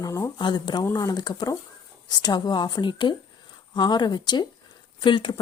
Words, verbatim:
பண்ணணும். அது ப்ரௌன் ஆனதுக்கப்புறம் ஸ்டவ் ஆஃப் பண்ணிவிட்டு ஆற வச்சு ஃபில்ட்ரு